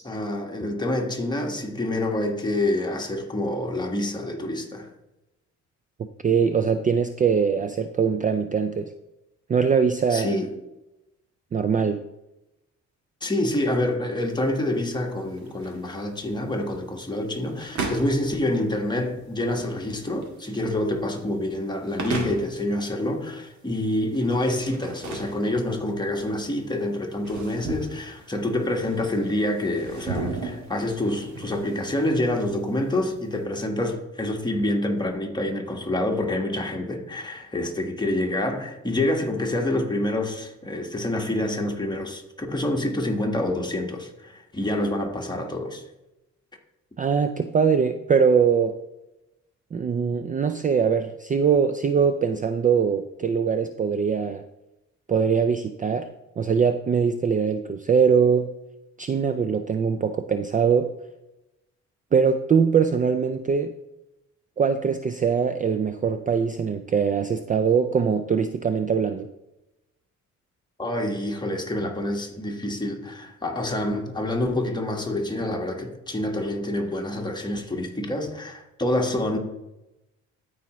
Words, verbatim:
Ah, en el tema de China, sí primero hay que hacer como la visa de turista. Ok, o sea, tienes que hacer todo un trámite antes. No es la visa Sí, normal. sí, sí, a ver, el trámite de visa con, con la embajada china, bueno, con el consulado chino, es muy sencillo. En internet llenas el registro, si quieres luego te paso como bien la, la liga y te enseño a hacerlo, y, y no hay citas, o sea, con ellos no es como que hagas una cita dentro de tantos meses, o sea, tú te presentas el día que, o sea, haces tus, tus aplicaciones, llenas los documentos y te presentas, eso sí, bien tempranito ahí en el consulado, porque hay mucha gente este, que quiere llegar, y llegas y con que seas de los primeros, eh, estés en la fila, sean los primeros, creo que son ciento cincuenta o doscientos y ya los van a pasar a todos. Ah, qué padre, pero mm, no sé, a ver, sigo, sigo pensando qué lugares podría, podría visitar. O sea, ya me diste la idea del crucero, China, pues lo tengo un poco pensado, pero tú personalmente, ¿cuál crees que sea el mejor país en el que has estado como turísticamente hablando? Ay, híjole, es que me la pones difícil. Ah, o sea, hablando un poquito más sobre China, la verdad que China también tiene buenas atracciones turísticas. Todas son